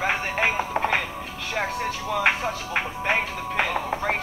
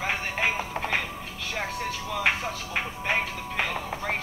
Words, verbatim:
Rather than aim with the pin. Shaq says you are untouchable, but banged in the pin. Rage